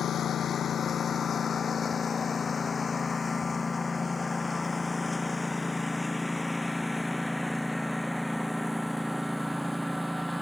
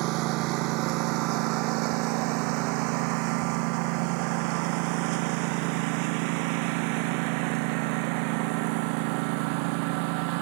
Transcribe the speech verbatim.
(no speech)